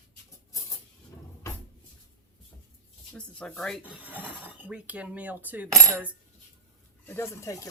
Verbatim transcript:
This is a great weekend meal too, because it doesn't take you